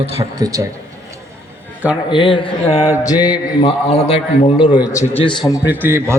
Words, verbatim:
থাকতে চাই, কারণ এর যে আলাদা এক মূল্য রয়েছে, যে সম্প্রীতি